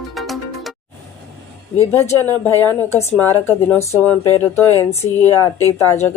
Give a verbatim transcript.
విభజన భయానక స్మారక దినోత్సవం పేరుతో ఎన్సీఈఆర్టీ తాజాగా